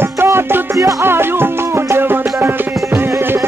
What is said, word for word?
चोट आयु